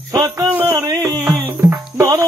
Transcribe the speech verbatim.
Sakaları